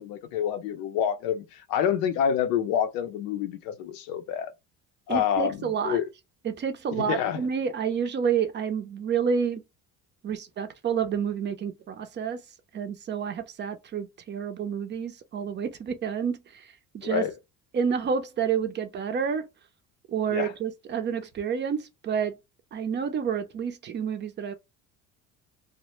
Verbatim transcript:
I'm like, okay, well, have you ever walked out of? I don't think I've ever walked out of a movie because it was so bad. It um, takes a lot. It takes a lot yeah. for me. I usually, I'm really respectful of the movie making process. And so I have sat through terrible movies all the way to the end, just right. in the hopes that it would get better or yeah. just as an experience. But I know there were at least two movies that I've